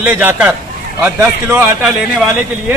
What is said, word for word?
ले जाकर और दस किलो आटा लेने वाले के लिए